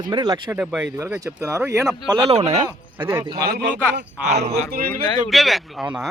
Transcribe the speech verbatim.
మరి లక్ష డెబ్బై ఐదు వేలుగా చెప్తున్నారు. ఏనా పళ్ళలో ఉన్నాయా? అదే అదే అవునా?